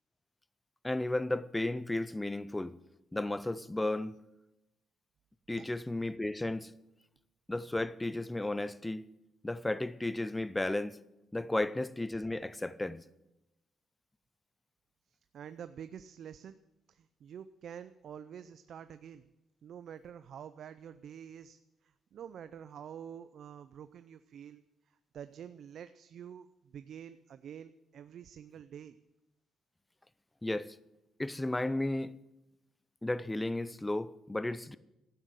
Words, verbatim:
And even the pain feels meaningful. The muscles burn, teaches me patience. The sweat teaches me honesty. The fatigue teaches me balance. The quietness teaches me acceptance. And the biggest lesson, you can always start again. No matter how bad your day is, no matter how uh, broken you feel, the gym lets you begin again every single day. Yes, it's remind me that healing is slow, but it's